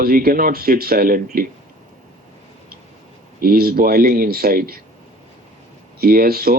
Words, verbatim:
He cannot sit silently. He is boiling inside. He has so